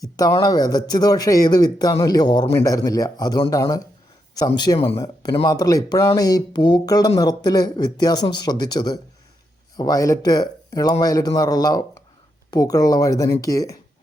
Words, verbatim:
ഇത്തവണ വിതച്ചത് പക്ഷേ ഏത് വിത്താണെന്ന് വലിയ ഓർമ്മയുണ്ടായിരുന്നില്ല, അതുകൊണ്ടാണ് സംശയം വന്നത്. പിന്നെ മാത്രമല്ല ഇപ്പോഴാണ് ഈ പൂക്കളുടെ നിറത്തിൽ വ്യത്യാസം ശ്രദ്ധിച്ചത്. വയലറ്റ്, ഇളം വയലറ്റ് നിറമുള്ള പൂക്കളുള്ള വഴുതനയ്ക്ക്